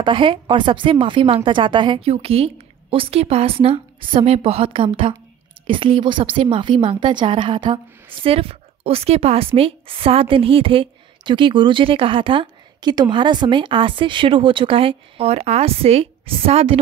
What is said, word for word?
जाता है और सबसे माफ़ी मांगता जाता है, क्योंकि उसके पास ना समय बहुत कम था, इसलिए वो सबसे माफ़ी मांगता जा रहा था। सिर्फ उसके पास में सात दिन ही थे, क्योंकि गुरुजी ने कहा था कि तुम्हारा समय आज से शुरू हो चुका है और आज से सात दिनों